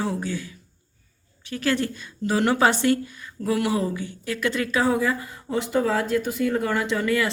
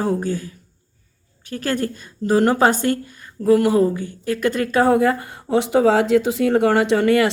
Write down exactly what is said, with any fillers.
ਹੋਊਗੀ, ਠੀਕ ਹੈ ਜੀ, ਦੋਨੋਂ ਪਾਸੇ ਗੁੰਮ ਹੋਊਗੀ। ਇੱਕ ਤਰੀਕਾ ਹੋ ਗਿਆ। ਉਸ ਤੋਂ ਬਾਅਦ ਜੇ ਤੁਸੀਂ ਲਗਾਉਣਾ ਚਾਹੁੰਦੇ ਆ